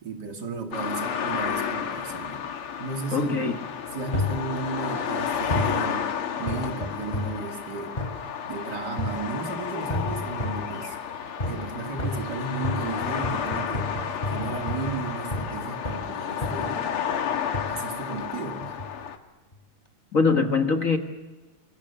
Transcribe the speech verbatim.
y, pero solo lo pueden hacer una vez por persona. No sé si, Ok. si has visto algún anime de este mecha, por ejemplo, este, de drama. Me gustan mucho los animes en donde pues, el personaje principal es muy inteligente y genera muy buenas estrategias para poder este, hacer su cometido, ¿no? Bueno, te cuento que